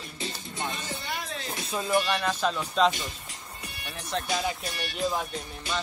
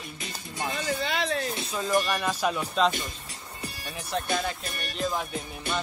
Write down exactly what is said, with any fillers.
lindísima. Dale, dale. Solo ganas a los tazos. Con esa cara que me llevas de me